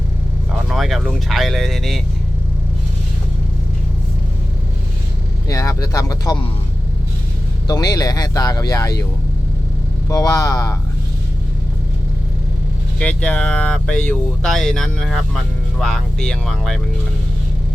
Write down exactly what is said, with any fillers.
สาวน้อยกับลุงชัยเลยทีนี้เนี่ยครับจะทำกระท่อมตรงนี้แหละให้ตากับยายอยู่เพราะว่าแกจะไปอยู่ใต้นั้นนะครับมันวางเตียงวางอะไรมันมัน